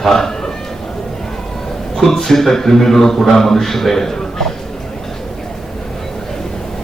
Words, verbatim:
ಕುತ್ಸಿತ ಕ್ರಿಮಿಗಳು ಕೂಡ ಮನುಷ್ಯರೇ